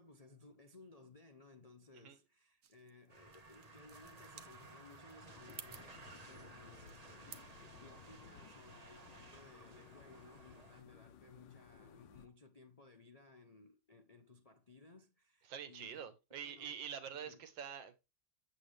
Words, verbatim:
pues es, es un dos D, ¿no? Entonces, uh-huh. eh, qué bueno que se centra mucho en los de, de darte mucha, mucho tiempo de vida en, en, en tus partidas. Está bien y, chido. Y, y, y la verdad es que está...